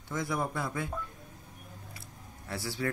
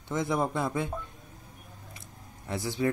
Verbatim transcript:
तो वैसे अब आपका यहाँ पे एसेस प्लेट